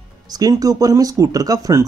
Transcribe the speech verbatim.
screen के ऊपर हमें स्कूटर का फ्रंट